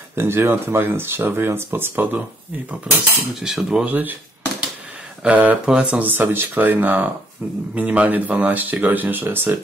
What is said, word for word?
Ten dziewiąty magnes trzeba wyjąć spod spodu i po prostu gdzieś odłożyć. E, polecam zostawić klej na minimalnie dwanaście godzin, żeby sobie